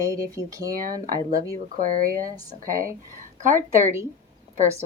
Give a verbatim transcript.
If you can. I love you, Aquarius. Okay. Card thirty, first